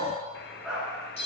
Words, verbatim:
(no speech)